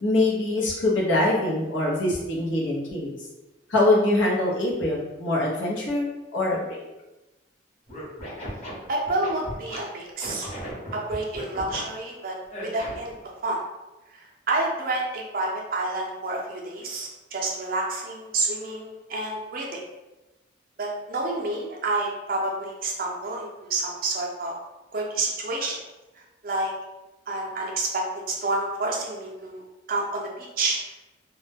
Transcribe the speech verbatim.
Maybe scuba diving or visiting hidden caves. How would you handle April? More adventure or a break? April would be a mix, a break in luxury but with a hint of fun. I'd rent a private island for a few days, just relaxing, swimming, and breathing. But knowing me, I'd probably stumble into some sort of quirky situation, like an unexpected storm forcing me to camp on the beach.